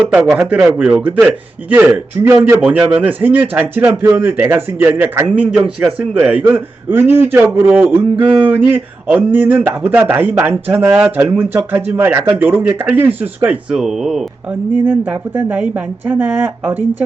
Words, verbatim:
다고 하더라고요. 근데 이게 중요한 게 뭐냐면은 생일 잔치란 표현을 내가 쓴 게 아니라 강민경 씨가 쓴 거야. 이건 은유적으로 은근히 언니는 나보다 나이 많잖아, 젊은 척 하지마, 약간 요런 게 깔려 있을 수가 있어. 언니는 나보다 나이 많잖아, 어린 척